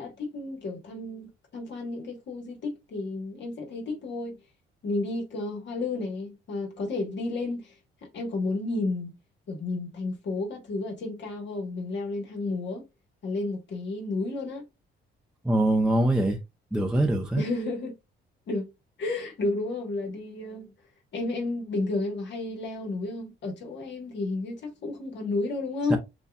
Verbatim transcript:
đã thích, kiểu, tham tham quan những cái khu di tích thì em sẽ thấy thích thôi. Mình đi c Hoa Lư này, và có thể đi lên em có muốn nhìn, kiểu, nhìn thành phố các thứ ở trên cao không? Mình leo lên hang múa và lên một cái núi luôn á. Ồ, ngon quá vậy! Được á, được á. Được, được, đúng không? Là đi, ơ em em bình thường em có hay leo núi không? Ở chỗ em thì hình như chắc cũng không có núi đâu, đúng Sa không?